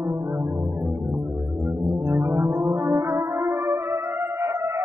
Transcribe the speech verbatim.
(no speech)